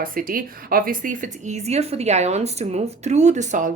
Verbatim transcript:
Obviously, if it's easier for the ions to move through the solvent,